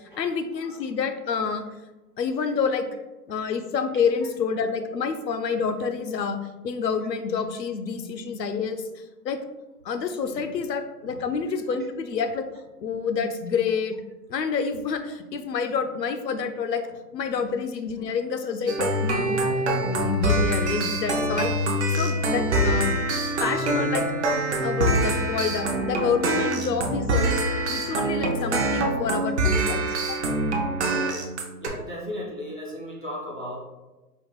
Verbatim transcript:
And we can see that uh, even though like uh, if some parents told her like my for my daughter is uh, in government job, she is D C, she is I A S, like other societies are the community is going to be react like, oh that's great. And if if my daughter my father told like my daughter is engineering, the society "Hmm, engineering, that's all." So that uh, passion or like about that called uh, the government job is uh, like it's only like something for our parents. Yes, definitely. As in we talk about